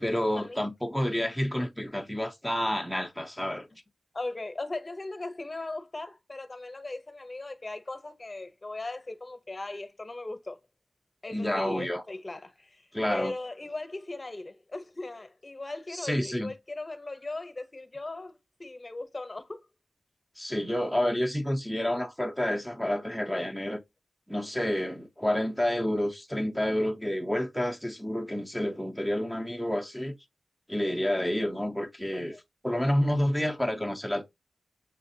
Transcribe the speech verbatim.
pero tampoco deberías ir con expectativas tan altas, ¿sabes? Ok, o sea, yo siento que sí me va a gustar, pero también lo que dice mi amigo de que hay cosas que, que voy a decir como que, ay, esto no me gustó. Eso Ya, sí, obvio, estoy clara. claro. Pero igual quisiera ir, o sea, igual quiero Sí, ir, sí. igual quiero verlo yo y decir yo si me gusta o no. Sí, yo, a ver, yo si consiguiera una oferta de esas baratas de Ryanair, no sé, cuarenta euros, treinta euros que de vuelta, estoy seguro que, no sé, le preguntaría a algún amigo o así y le diría de ir, ¿no? Porque por lo menos unos dos días para conocerla.